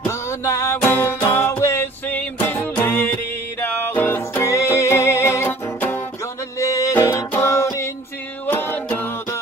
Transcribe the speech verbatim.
The night will always seem to lead it all astray. Gonna let it float into another